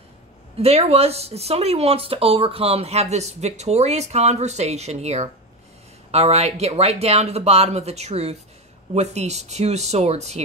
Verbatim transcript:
there was, somebody wants to overcome, have this victorious conversation here. All right, get right down to the bottom of the truth with these two swords here.